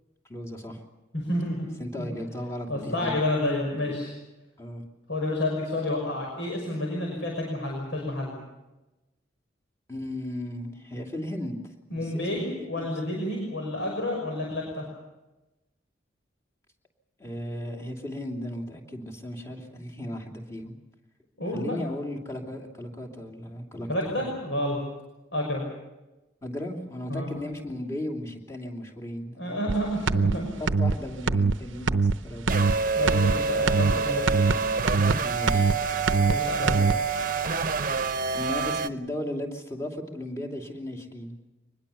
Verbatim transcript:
كلوزة صح. بس انت جبتها غلط. بس صح كده ده ماشي. اه خد يا باشا هديك سؤال يوقعك، ايه اسم المدينة اللي فيها تاج محل؟ تاج محل. أمم، هي في الهند بس مومباي اسم. ولا دلهي ولا اجرا ولا كلكتة؟ آه هي في الهند انا متأكد، بس انا مش عارف انهي واحدة فيهم. قول خليني بقى. اقول كلكا- كلكاتا ولا كلكتة كلكتة. غلط، اجرا. اجرب، انا متأكد ان هي مش مومباي ومش التانية المشهورين. انا اخترت واحدة من التانيين بس ثلاثة. ماشي يا باشا، اسأل سؤال. ماشي. خش عليا. ما اسم الدولة التي استضافت أولمبياد ألفين وعشرين؟